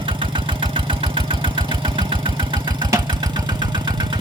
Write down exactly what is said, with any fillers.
(no speech)